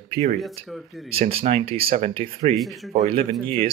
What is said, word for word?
period. Since nineteen seventy-three, for eleven years,